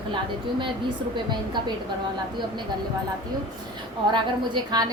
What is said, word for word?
खिला देती हूँ। मैं बीस रुपये में इनका पेट भरवा लाती हूँ, अपने घर लेवा लाती हूँ। और अगर मुझे खाने